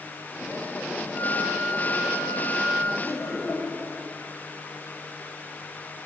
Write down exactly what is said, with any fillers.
(no speech)